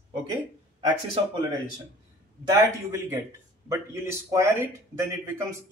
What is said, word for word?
okay, axis of polarization, that you will get, but you'll square it, then it becomes